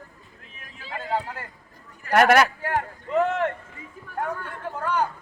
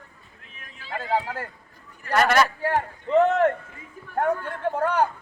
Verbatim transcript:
Đây, đây.